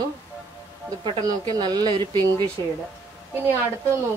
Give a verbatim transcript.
ദുപ്പട്ട നോക്കി നല്ലൊരു pink shade. ഇനി അടുത്ത്